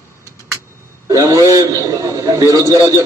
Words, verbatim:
त्यामुळे बेरोजगाराच्या